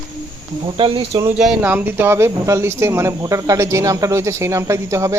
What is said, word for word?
Voter list অনুযায়ী নাম দিতে হবে। ভোটার লিস্টে মানে ভোটার কার্ডে যে নামটা রয়েছে সেই নামটাই দিতে হবে।